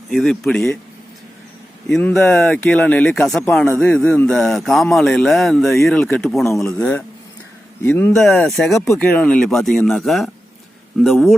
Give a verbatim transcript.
இது இப்படி. இந்த கீழநெல்லி கசப்பானது இது இந்த காமாலையில் இந்த ஈரல் கெட்டு போனவங்களுக்கு. இந்த சிகப்பு கீழநெல்லி பார்த்தீங்கன்னாக்கா இந்த ஊ